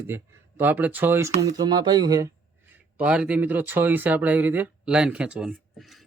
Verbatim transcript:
દે તો આપણે છ ઇંચનું મિત્રો માપ આવ્યું છે તો આ રીતે મિત્રો છ ઇંચે આપણે આવી રીતે લાઈન ખેંચવાની।